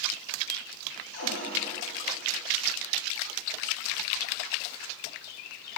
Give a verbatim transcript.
(no speech)